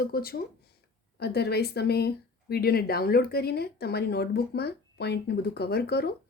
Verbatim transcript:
શકો છો. અધરવાઇઝ તમે વિડીયોને ડાઉનલોડ કરીને તમારી નોટબુકમાં પોઈન્ટને બધું કવર કરો.